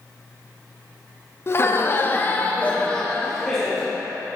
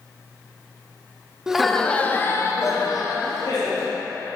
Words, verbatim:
(no speech)